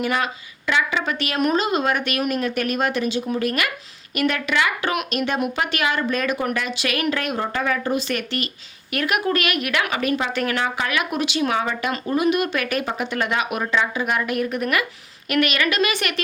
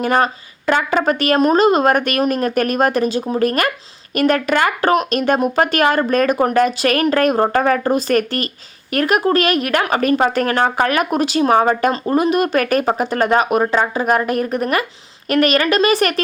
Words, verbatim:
டிராக்டரை பற்றிய முழு விவரத்தையும் நீங்கள் தெளிவாக தெரிஞ்சுக்க முடியுங்க. இந்த டிராக்டரும் இந்த முப்பத்தி ஆறு பிளேடு கொண்ட செயின் டிரைவ் ரொட்டவேட்டரும் சேர்த்தி இருக்கக்கூடிய இடம் அப்படின்னு பார்த்தீங்கன்னா கள்ளக்குறிச்சி மாவட்டம் உளுந்தூர்பேட்டை பக்கத்தில் தான் ஒரு டிராக்டர் கார்ட்டை இருக்குதுங்க. இந்த இரண்டுமே சேர்த்து